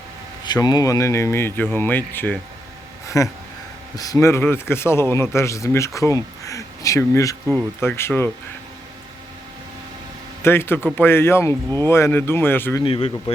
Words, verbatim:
Чому вони не вміють його мити? Чи... Смиргородське сало, воно теж з мішком чи в мішку. Так що той, хто копає яму, буває, не думає, що він її викопає.